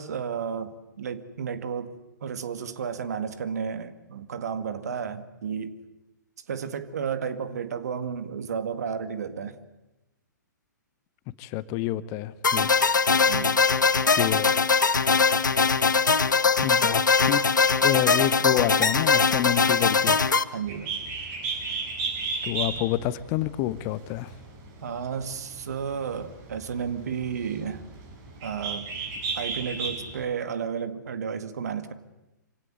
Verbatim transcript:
Like network resources को ऐसे manage करने का काम करता है कि स्पेसिफिक टाइप ऑफ डेटा को हम ज़्यादा प्रायोरिटी देते हैं। अच्छा, तो ये होता है कि एक वो आता है ना एस एम एम टी करके। हाँ जी, तो आप वो बता सकते हो मेरे को क्या होता है? हाँ sir, S N M P I P networks पे अलग अलग डिवाइसेस को मैनेज करता है।